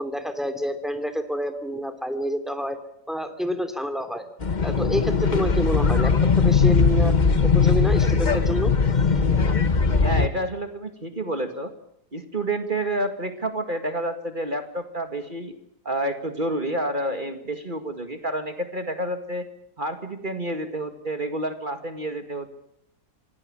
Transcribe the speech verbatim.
দেখা যায় যে পেন ড্রাইভে করে ফাইল নিয়ে যেতে হয়, বিভিন্ন ঝামেলা হয়। তো এই ক্ষেত্রে তোমার কি মনে হয় ল্যাপটপটা বেশি উপযোগী না স্টুডেন্টের জন্য? হ্যাঁ, এটা আসলে তুমি ঠিকই বলেছো। স্টুডেন্টের প্রেক্ষাপটে দেখা যাচ্ছে যে ল্যাপটপটা বেশি আহ, একটু জরুরি আর আহ, এ বেশি উপযোগী, কারণ এক্ষেত্রে দেখা যাচ্ছে ভার্সিটিতে নিয়ে যেতে হচ্ছে, রেগুলার ক্লাসে নিয়ে যেতে হচ্ছে।